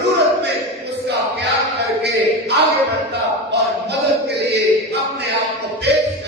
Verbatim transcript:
जरूरत में उसका प्यार करके आगे बढ़ता और मदद के लिए अपने आप को पेश